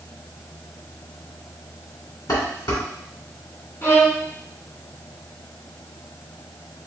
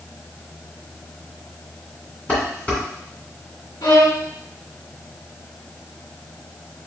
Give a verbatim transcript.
(no speech)